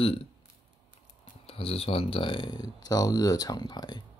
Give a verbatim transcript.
日，它是算在朝日的厂牌。